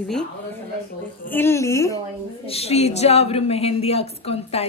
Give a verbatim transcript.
ಇಲ್ಲಿ ಶ್ರೀಜಾ ಅವರು ಮೆಹಂದಿ ಹಾಕ್ಸ್ಕೊಂತ